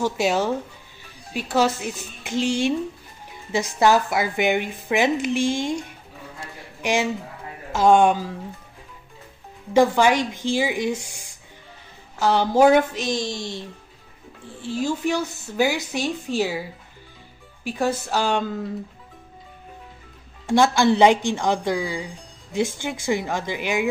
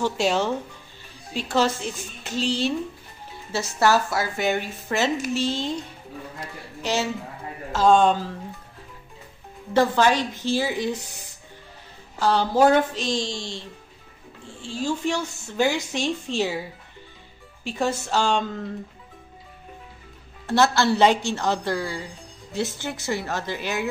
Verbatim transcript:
hotel because it's clean, the staff are very friendly, and um, the vibe here is uh, more of a, you feel very safe here because um, not unlike in other districts or in other areas.